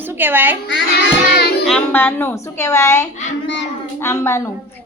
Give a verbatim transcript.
શું કહેવાય? આંબાનું. શું કહેવાય? આંબાનું.